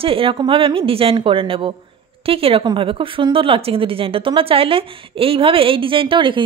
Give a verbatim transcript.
এরকমভাবে আমি ডিজাইন করে নেব। ঠিক এরকমভাবে খুব সুন্দর লাগছে কিন্তু ডিজাইনটা। তোমরা চাইলে এইভাবে এই ডিজাইনটাও রেখে